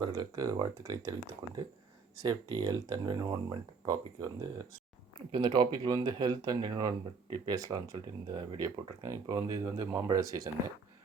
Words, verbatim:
அவர்களுக்கு வாழ்த்துக்களை தெரிவித்துக்கொண்டு safety, health and environment topic வந்து இப்போ இந்த டாப்பிக்கில் வந்து ஹெல்த் அண்ட் என்விரான்மெண்ட் பற்றி பேசலாம்னு சொல்லிட்டு இந்த வீடியோ போட்டிருக்கேன். இப்போ வந்து இது வந்து மாம்பழ சீசன்னு.